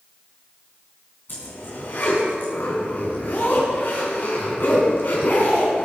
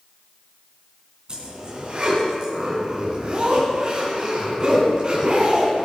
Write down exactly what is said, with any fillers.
(no speech)